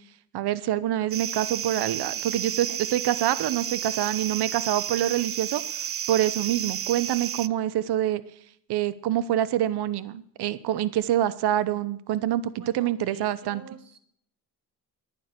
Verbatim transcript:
A ver si alguna vez me caso por algo, porque yo estoy, estoy casada, pero no estoy casada ni no me he casado por lo religioso, por eso mismo. Cuéntame cómo es eso de eh, cómo fue la ceremonia, eh, cómo- en qué se basaron. Cuéntame un poquito que me Bueno, interesa bastante. ellos